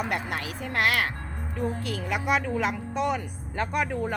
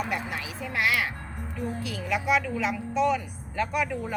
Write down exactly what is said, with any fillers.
แบบไหนใช่ไหมดูกิ่งแล้วก็ดูลำต้นแล้วก็ดู